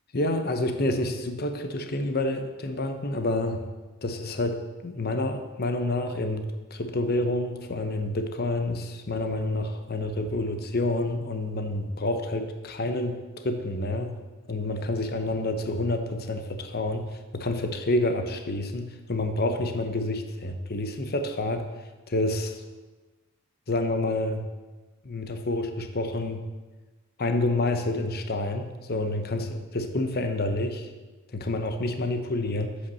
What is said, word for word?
Ja, also ich bin jetzt nicht super kritisch gegenüber de den Banken, aber das ist halt meiner Meinung nach eben Kryptowährung, vor allem in Bitcoin, ist meiner Meinung nach eine Revolution und man braucht halt keinen Dritten mehr. Und man kann sich einander zu hundert Prozent vertrauen. Man kann Verträge abschließen und man braucht nicht mal ein Gesicht sehen. Du liest einen Vertrag, der ist, sagen wir mal, metaphorisch gesprochen, eingemeißelt in Stein. So, und den kannst du, das ist unveränderlich. Den kann man auch nicht manipulieren.